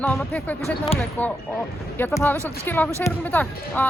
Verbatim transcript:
Náðum að pikka upp í seinni hálfleik og, og ég held að það hafi svolítið skilað okkur sigrinum í dag. Að